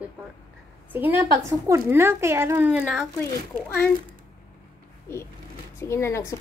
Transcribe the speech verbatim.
Sige na, pagsukod na. Kaya aron nga na ako ikuan. Sige na, nagsukod.